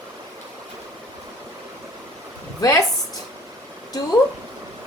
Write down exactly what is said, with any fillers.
west to